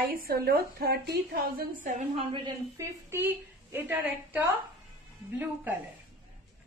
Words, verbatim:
Price হলো thirty thousand seven hundred fifty. এটার একটা ব্লু কালার,